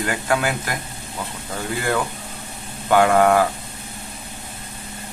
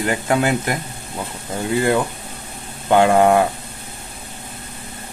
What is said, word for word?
Directamente, voy a cortar el video para